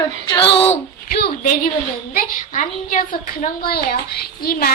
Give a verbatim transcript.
쭉쭉 내리면 되는데 앉아서 그런 거예요. 이만